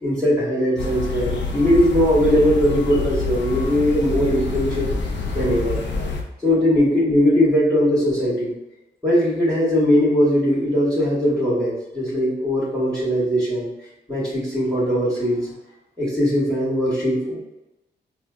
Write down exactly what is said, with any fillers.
insert highlights and share. Email is now available twenty-four by seven, making it more influential than ever. So the neg- negative effect on the society. While cricket has a many positive, it also has a drawbacks, just like over commercialization, match fixing controversies, excessive fan worship,